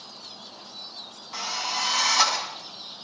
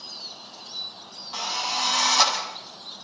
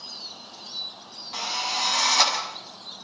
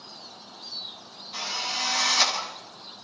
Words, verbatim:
(no speech)